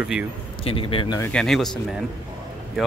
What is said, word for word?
review. Can't think of it. No, again, hey, listen, man.